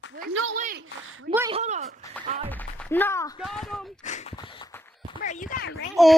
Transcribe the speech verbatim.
Where's no, wait. Wait, hold up. Uh, nah. Got him. Bro, you got ran. Oh.